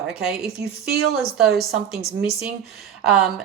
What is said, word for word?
Okay, if you feel as though something's missing, um,